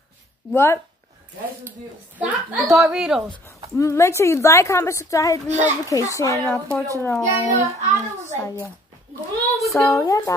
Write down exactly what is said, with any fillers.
What? Stop. Doritos. Make sure you like, comment, subscribe, hit the notification, and I'll post it on. Yeah, yeah. So, yeah. So, yeah,